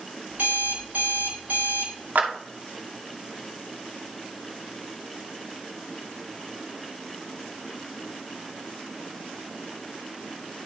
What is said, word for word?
(no speech)